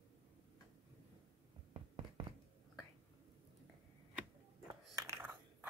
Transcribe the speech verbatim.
Okay. So,